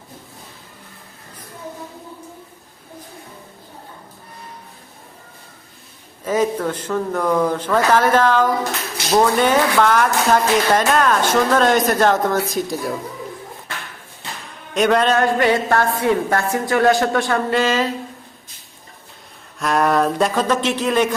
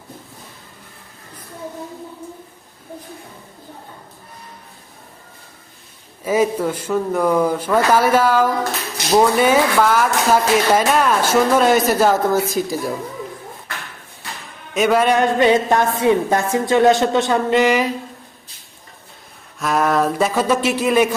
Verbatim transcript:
এই তো সুন্দর, সবাই তালি দাও। বনে বাঘ থাকে তাই না? সুন্দর হয়েছে, যাও তোমার সিটে যাও। এবারে আসবে তাসরিন। তাসরিন চলে আসো তো সামনে। হ্যাঁ দেখো তো কি কি লেখা